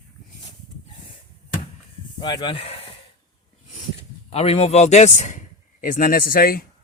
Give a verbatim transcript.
Right, one. I'll remove all this. It's not necessary.